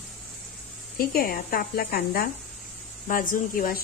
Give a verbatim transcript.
ठीक आहे. आता आपला कांदा भाजून किंवा